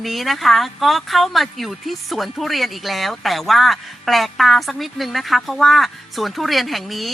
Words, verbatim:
นี้นะคะก็เข้ามาอยู่ที่สวนทุเรียนอีกแล้วแต่ว่าแปลกตาสักนิดนึงนะคะเพราะว่าสวนทุเรียนแห่งนี้